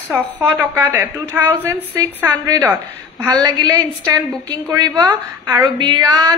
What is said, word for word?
ছশ টকাতে two thousand six hundred ভাল লাগিলে ইনস্ট্যান্ট বুকিং কৰিব আৰু বিৰাট